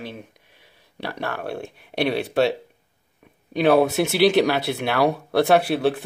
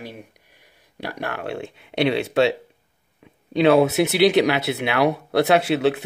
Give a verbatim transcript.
I mean, not, not really. Anyways, but, you know, since you didn't get matches now, let's actually look through